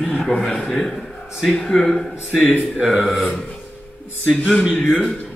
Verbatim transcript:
c'est que ces, euh, ces deux milieux